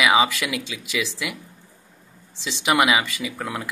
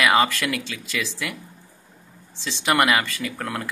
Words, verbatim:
ఆప్షన్ని క్లిక్ చేస్తే సిస్టమ్ అనే ఆప్షన్ ఇక్కడ మనకు